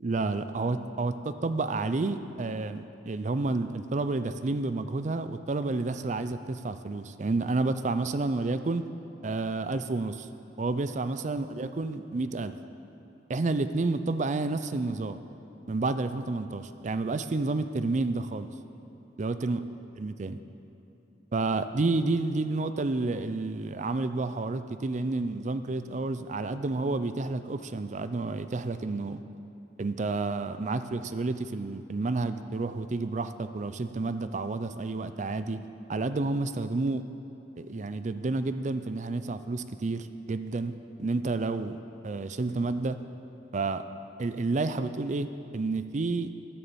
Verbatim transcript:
لا لا، هو هو اتطبق عليه آه، اللي هم الطلبه اللي داخلين بمجهودها والطلبه اللي داخله عايزه تدفع فلوس. يعني انا بدفع مثلا وليكن آه، ألف ونص، وهو بيدفع مثلا وليكن مية ألف. احنا الاتنين بنطبق علينا نفس النظام من بعد ألفين وتمنتاشر. يعني ما بقاش في نظام الترمين ده خالص، اللي هو ترم ترم تاني. فدي دي دي النقطة اللي اللي عملت بقى حوارات كتير، لأن نظام كريدت اورز على قد ما هو بيتيح لك اوبشنز، على قد ما يتيح لك انه انت معاك فلكسبيليتي في المنهج، تروح وتيجي براحتك، ولو شلت مادة تعوضها في أي وقت عادي. على قد ما هم استخدموه يعني ضدنا جدا في ان احنا ندفع فلوس كتير جدا. ان انت لو آه، شلت مادة، فاللائحة بتقول ايه؟ ان في